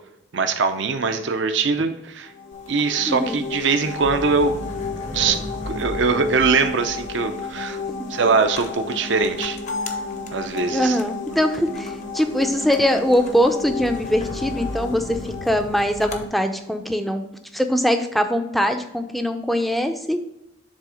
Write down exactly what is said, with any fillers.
mais calminho, mais introvertido. E só que de vez em quando eu, eu, eu, eu lembro assim que eu, sei lá, eu sou um pouco diferente, às vezes. Uhum. Então, tipo, isso seria o oposto de ambivertido, então você fica mais à vontade com quem não... Tipo, você consegue ficar à vontade com quem não conhece,